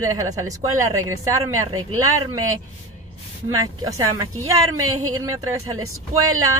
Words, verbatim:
dejarlas a la escuela, regresarme, arreglarme, o sea, maquillarme, irme otra vez a la escuela.